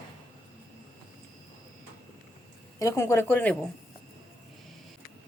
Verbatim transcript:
এরকম করে করে নেব।